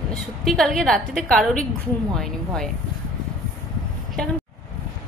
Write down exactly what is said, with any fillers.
সত্যি কালকে রাত্রিতে কারোরই ঘুম হয়নি ভয়ে। এখন